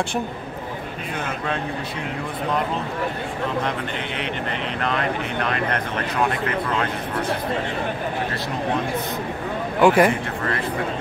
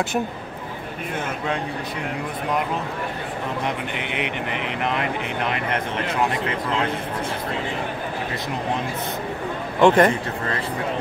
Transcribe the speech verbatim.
Yeah, brand new machine, newest model. Um, have an A eight and an A nine. A nine has electronic vaporizers versus the traditional ones. Okay.